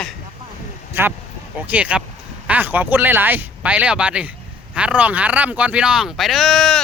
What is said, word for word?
ครับโอเคครับอ่ะขอบคุณหลายๆไปแล้วบัดนี้หาร้องหาร่ำก่อนพี่น้องไปเด้อ